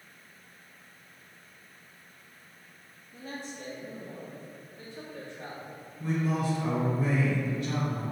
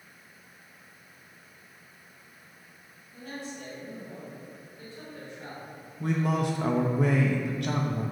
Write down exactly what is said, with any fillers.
The next day in the morning, they took their travel. We lost our way in the jungle.